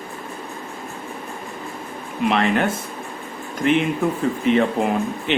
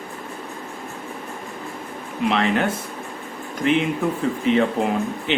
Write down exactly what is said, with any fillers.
minus three into fifty upon eight.